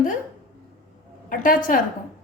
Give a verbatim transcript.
வந்து அட்டாச்சாக இருக்கும்.